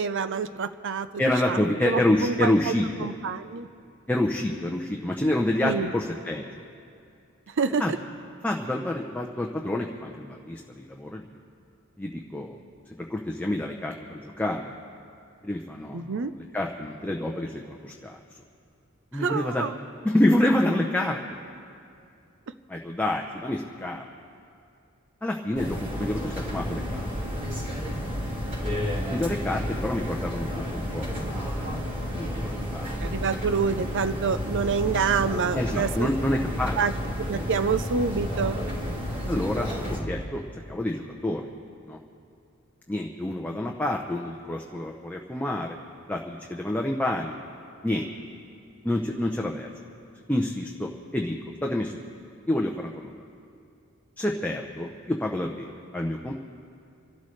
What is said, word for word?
aveva maltrattato, Era andato diciamo, vi i e era suoi usci era compagnetti e uscito. compagni. Era uscito, era uscito, ma ce n'erano degli altri Quindi forse peggio. Ah, vado dal bar vado dal padrone che fa anche il barista, lì lavora, gli gli dico: "Se per cortesia mi dà le carte per giocare". E lui mi fa: "No, Mh-mh. le carte non te le do perché sei troppo scarso". Non mi voleva dar non mi voleva dar le carte. Ma ho detto: "Dai, dammi 'ste carte". Alla fine dopo un po' mi ero trasformato le carte. Mi dà le carte, però mi porta lontano un po'. È arrivato lui che tanto non è in gamba, Esatto, adesso non non è capace. ti mettiamo subito. Allora ho chiesto cercavo dei giocatori, no, niente, uno va da una parte, uno con la scuola va fuori a fumare, l'altro dice che deve andare in bagno, niente, non c'è non c'era verso. Insisto e dico: "Statemi a sentire, io voglio fare una cosa, se perdo io pago da bere al mio compagno".